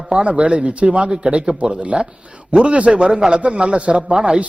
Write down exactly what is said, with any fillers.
சிறப்பான வேலை நிச்சயமாக கிடைக்க போறதில்லை. குரு திசை வருங்காலத்தில் நல்ல சிறப்பான ஐஸ்வர்யம்